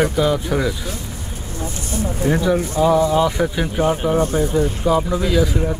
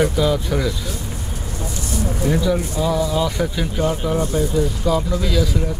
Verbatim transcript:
Կացրեց։ Ինձ ա ասեցին ճարտարապետը կապնվի, ես իր